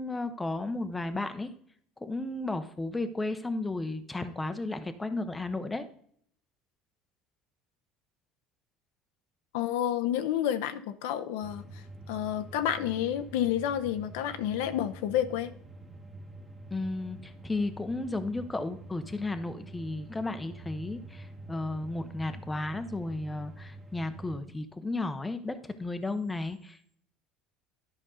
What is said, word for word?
Ơ, có một vài bạn ấy cũng bỏ phố về quê xong rồi chán quá rồi lại phải quay ngược lại Hà Nội đấy. Ồ, những người bạn của cậu, ờ, ờ, các bạn ấy vì lý do gì mà các bạn ấy lại bỏ phố về quê? Ừm, thì cũng giống như cậu ở trên Hà Nội thì các bạn ấy thấy ờ, ngột ngạt quá rồi, ờ, nhà cửa thì cũng nhỏ ấy, đất chật người đông này.